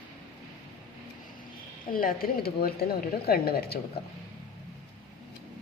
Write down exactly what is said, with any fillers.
എല്ലാത്തിനും ഇതുപോലെ തന്നെ ഓരോരോ കണ്ണ് വരച്ചു കൊടുക്കാം.